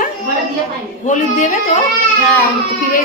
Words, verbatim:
হলুদ দেবে তো? হ্যাঁ, ফিরে